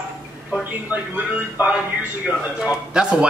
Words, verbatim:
Fucking like literally five years ago. That's a white.